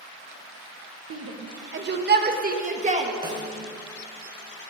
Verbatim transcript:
And you'll never see me again.